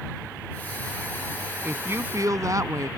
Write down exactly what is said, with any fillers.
If you feel that way,